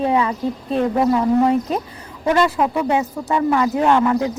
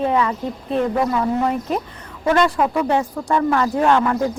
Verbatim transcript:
রাকিবকে এবং অন্যয়কে। ওরা শত ব্যস্ততার মাঝেও আমাদের